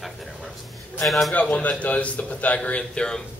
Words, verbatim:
Back there, and I've got one that does the Pythagorean theorem